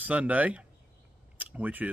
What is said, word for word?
Sunday, which is